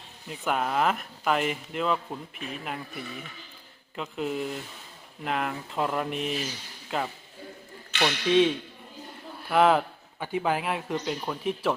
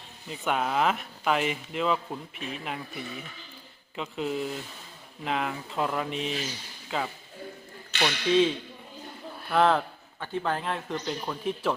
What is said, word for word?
ในภาษาไทยเรียกว่าขุนผีนางผีก็คือนางธรณีกับคนที่ถ้าอธิบายง่ายก็คือเป็นคนที่จด